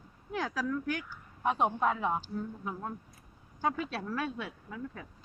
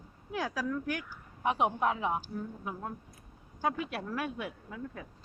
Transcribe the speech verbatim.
เนี่ยแต่น้ำพริกผสมกันเหรออืมผสมกันถ้าพริกแกงมันไม่เผ็ดมันไม่เผ็ด